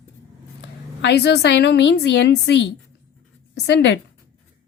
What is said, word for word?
Isocyano means N C, isn't it?